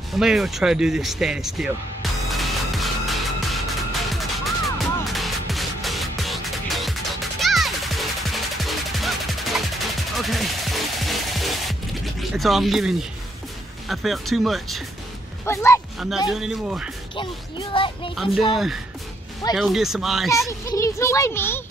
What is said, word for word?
I might even try to do this standing still. Okay, that's all I'm giving you. I felt too much. But let, I'm not let, doing any more. Can you let Nathan I'm done. Wait, Gotta go get some ice. Daddy, can you teach me?